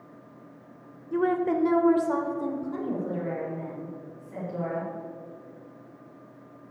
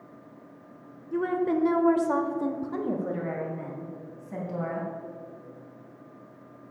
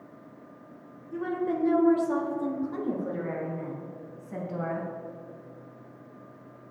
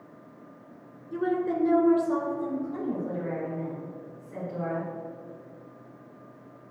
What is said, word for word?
You would have been no worse off than plenty of literary men, said Dora.